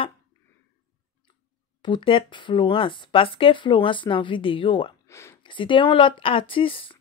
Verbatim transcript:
peut-être Florence parce que Florence dans vidéo si te yon l'autre artiste